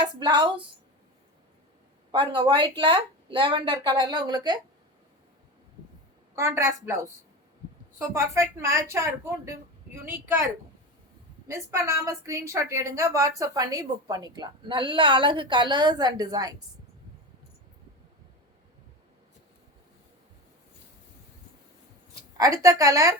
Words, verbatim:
Blouse பாருங்க, ஒயிட்ல lavender கலர்ல உங்களுக்கு கான்ட்ராஸ்ட் பிளவுஸ். ஸோ பர்ஃபெக்ட் மேட்சா இருக்கும், யூனிக்கா இருக்கும். மிஸ் பண்ணாம ஸ்கிரீன்ஷாட் எடுங்க, வாட்ஸ்அப் பண்ணி புக் பண்ணிக்கலாம். நல்ல அழகு கலர்ஸ் அண்ட் டிசைன்ஸ். அடுத்த கலர்